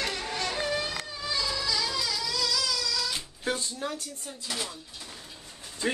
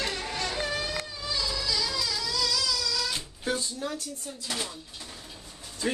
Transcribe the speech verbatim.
Built in nineteen seventy-one.